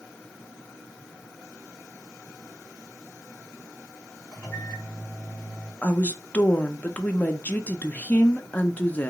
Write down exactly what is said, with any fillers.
I was torn between my duty to him and to them.